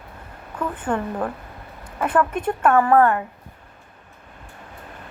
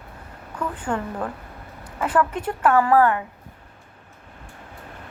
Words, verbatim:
খুব সুন্দর, আর সব কিছু তামার।